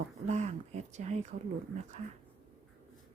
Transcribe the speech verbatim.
ออกล่างแอดจะให้เขาหลุดนะคะ